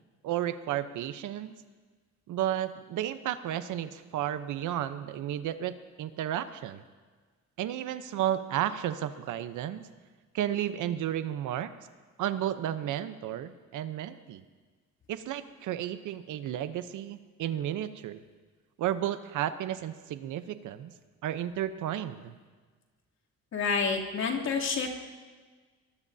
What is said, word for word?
or require patience, but the impact resonates far beyond the immediate re- interaction. And even small actions of guidance can leave enduring marks on both the mentor and mentee. It's like creating a legacy in miniature, where both happiness and significance are intertwined. Right. Mentorship